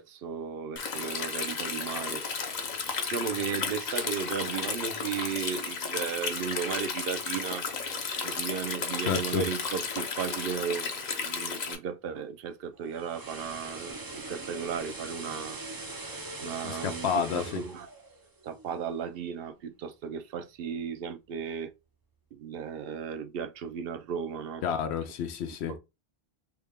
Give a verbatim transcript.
verso verso le località di mare. Diciamo che d'estate ravvivandosi il lungomare di Latina diviene, diviene certo. magari un po' più facile sgattare, cioè sgattaiare, sgattaiolare, fare una, una scappata, una, sì. tappata a Latina piuttosto che farsi sempre il, il viaggio fino a Roma, no? Chiaro, sì, sì, sì.